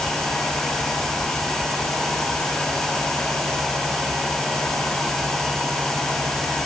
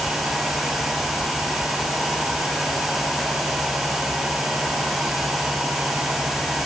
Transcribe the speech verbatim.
(no speech)